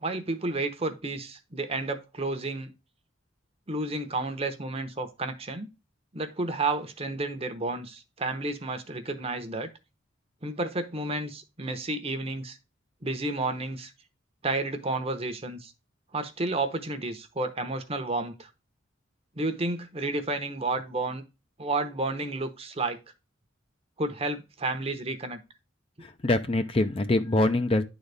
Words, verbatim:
While people wait for peace, they end up closing, losing countless moments of connection that could have strengthened their bonds. Families must recognize that imperfect moments, messy evenings, busy mornings, tired conversations are still opportunities for emotional warmth. Do you think redefining what bond what bonding looks like could help families reconnect? Definitely, the bonding does